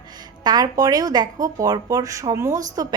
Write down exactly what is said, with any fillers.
তারপরেও দেখো পরপর সমস্ত